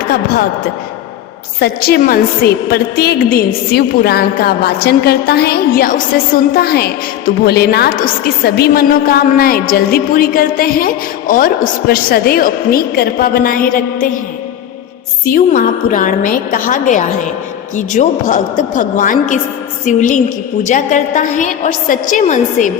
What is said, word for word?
का भक्त सच्चे मन से प्रत्येक दिन शिव पुराण का वाचन करता है या उससे सुनता है तो भोलेनाथ उसकी सभी मनोकामनाएं जल्दी पूरी करते हैं और उस पर सदैव अपनी कृपा बनाए रखते हैं। शिव महापुराण में कहा गया है कि जो भक्त भगवान के शिवलिंग की पूजा करता है और सच्चे मन से